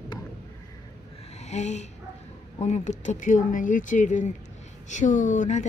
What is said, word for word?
에이, 오늘부터 비 오면 일주일은 시원하다.